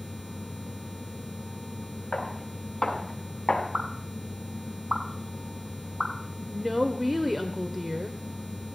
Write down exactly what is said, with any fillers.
No, really, Uncle dear.